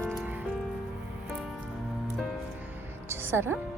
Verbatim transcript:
చూసారా